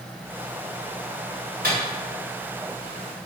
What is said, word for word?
(no speech)